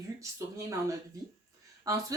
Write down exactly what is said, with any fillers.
vu qui survient dans notre vie. Ensuite,